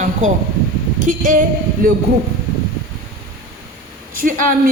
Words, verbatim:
encore, qui est le groupe. Tu as mis